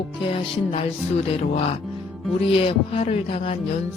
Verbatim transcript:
복해하신 날수대로와 우리의 화를 당한 연수